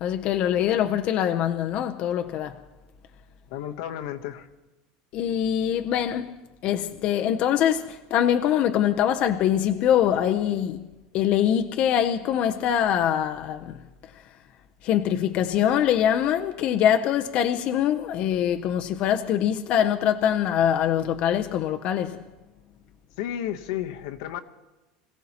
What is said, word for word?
Así que lo leí de la oferta y la demanda, ¿no? Todo lo que da. Lamentablemente. Y bueno, este, entonces también como me comentabas al principio, ahí eh, leí que hay como esta gentrificación, le llaman, que ya todo es carísimo, eh, como si fueras turista, no tratan a, a los locales como locales. Sí, sí, entre más